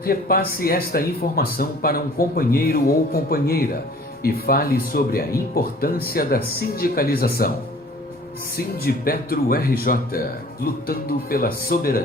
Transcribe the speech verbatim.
Repasse esta informação para um companheiro ou companheira e fale sobre a importância da sindicalização. Sindipetro R J, lutando pela soberania.